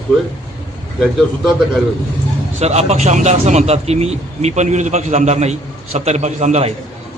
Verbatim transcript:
त्यांच्यावर सुद्धा आता कारवाई. सर अपक्ष आमदार असं म्हणतात की मी मी पण विरोधी पक्षाचा आमदार नाही, सत्ताधारी पक्षाचा आमदार आहे.